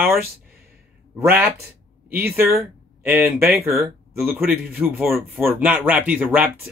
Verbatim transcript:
hours. Wrapped Ether and Banker, the liquidity tube for, for not wrapped Ether, wrapped